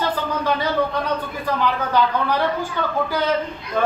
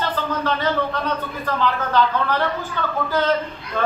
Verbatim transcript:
संबंधाने लोकांना चुकीचा मार्ग दाखवणारे पुष्कळ खोटे